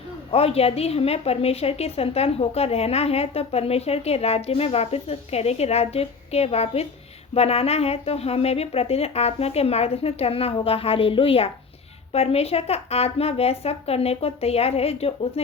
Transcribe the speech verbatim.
और यदि हमें परमेश्वर की संतान होकर रहना है तो परमेश्वर के राज्य में वापस कहते के राज्य के वापस बनाना है तो हमें भी प्रतिदिन आत्मा के मार्गदर्शन में चलना होगा। हालेलुया। परमेश्वर का आत्मा वह सब करने को तैयार है जो उसने